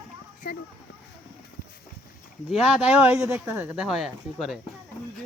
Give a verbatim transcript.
জিহাদ আয়ো, এই যে দেখতেছে দেখো কি করে।